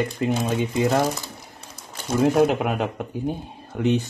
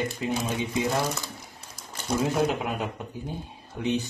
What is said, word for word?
Blackpink yang lagi viral. Sebelumnya saya udah pernah dapat ini list